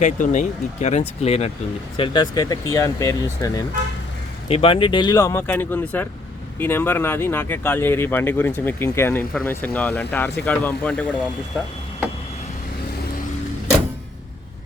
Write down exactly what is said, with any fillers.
అయితే ఉన్నాయి. ఈ కరెన్సీకి లేనట్టుంది. సెల్టాస్కి అయితే కియా అని పేరు చూసిన నేను. ఈ బండి ఢిల్లీలో అమ్మకానికి ఉంది సార్. ఈ నెంబర్ నాది, నాకే కాల్ చేయరు. ఈ బండి గురించి మీకు ఇంకేమైనా ఇన్ఫర్మేషన్ కావాలంటే ఆర్సీ కార్డు పంపు అంటే కూడా పంపిస్తా.